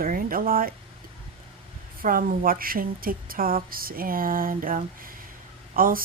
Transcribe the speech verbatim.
learned a lot from watching TikToks, and um, also